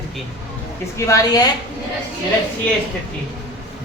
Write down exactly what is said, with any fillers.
किसकी बारी है? निरक्षीय स्थिति।